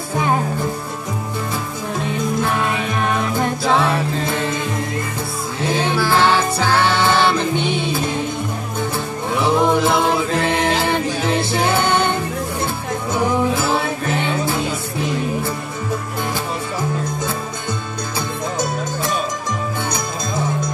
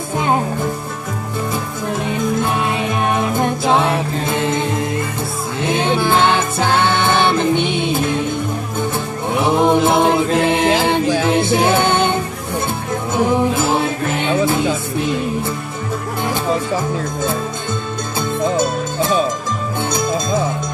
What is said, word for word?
sad. But in my hour of darkness, in my time of need, oh Lord, grant me vision. Oh Lord, grant me speed. Oh, stop here.